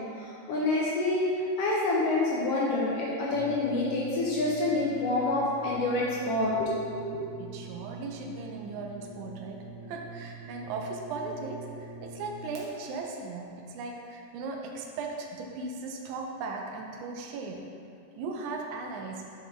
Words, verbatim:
Honestly, I sometimes wonder if attending meetings is just a new form of endurance sport. It surely should be an endurance sport, right? And office politics, it's like playing chess here. It's like, you know, expect the pieces talk back and throw shade. You have allies,